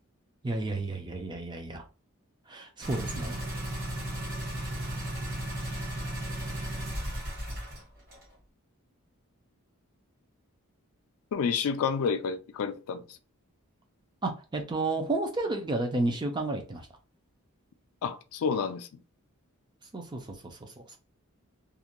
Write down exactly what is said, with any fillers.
いやいやいやいやいやいやいや、そうですね。でもいっしゅうかんぐらい行かれ行かれてたんですよ。あ、えっと、ホームステイの時はだいたいにしゅうかんぐらい行ってました。あ、そうなんですね。そうそうそうそうそうそう。